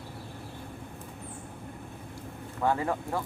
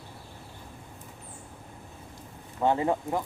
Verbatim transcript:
มาเลยเนาะพี่น้อง